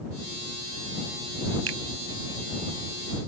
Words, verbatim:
(no speech)